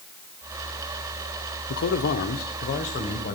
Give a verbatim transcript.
The coat of arms, devised for me by